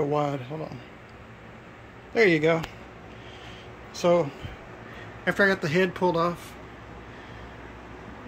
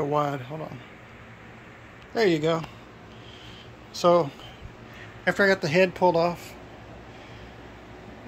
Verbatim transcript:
Wide, hold on. There you go. So after I got the head pulled off,